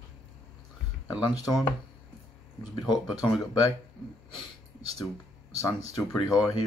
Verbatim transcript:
at lunchtime. It was a bit hot by the time I got back. Still, the sun's still pretty high here.